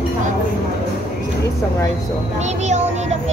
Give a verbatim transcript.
It's alright, so maybe only the